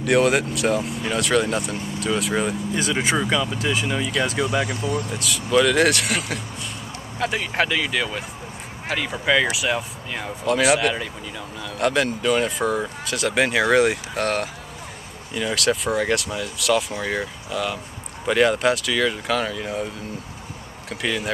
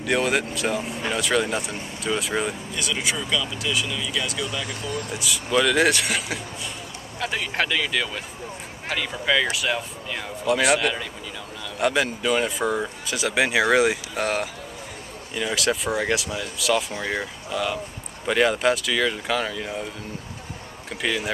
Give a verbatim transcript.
deal with it. So, you know, it's really nothing to us, really. Is it a true competition, though? You guys go back and forth? It's what it is. How do you, how do you deal with, how do you prepare yourself, you know, for well, I mean, Saturday been, when you don't know? I've been doing it for, since I've been here, really, uh, you know, except for, I guess, my sophomore year. Um, but, yeah, the past two years with Connor, you know, I've been competing there.